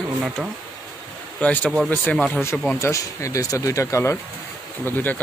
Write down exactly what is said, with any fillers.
ওনাটা প্রাইসটা পড়বে সেম আঠারোশো পঞ্চাশ। এই ড্রেসটা দুইটা কালার, আমরা দুইটা